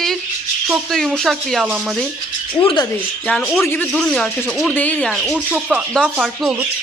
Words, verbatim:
değil. Çok da yumuşak bir yağlanma değil. Ur da değil. Yani ur gibi durmuyor arkadaşlar. Ur değil yani. Ur çok daha farklı olur.